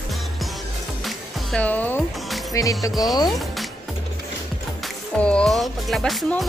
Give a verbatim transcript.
So, we need to go. O, paglabas mo,